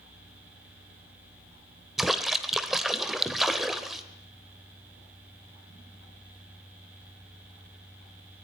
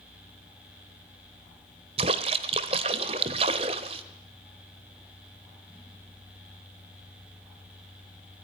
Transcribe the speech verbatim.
(no speech)